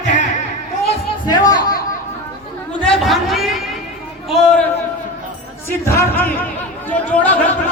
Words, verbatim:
तो सेवा उदय भान जी और सिद्धार्थ जी जो जोड़ा घर